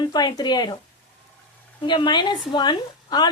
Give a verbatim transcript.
one point three ஆயிடும். இங்க minus one